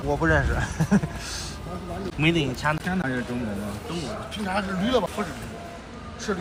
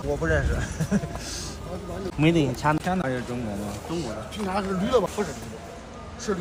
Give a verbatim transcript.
我不认识。没得前前那是中国的，平常是绿的吧？不是。